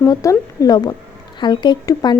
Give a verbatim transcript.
মতন লবণ, হালকা একটু পানি